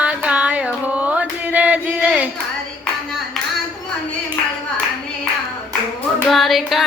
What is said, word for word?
ગાય હો ધીરે ધીરે દ્વારિકા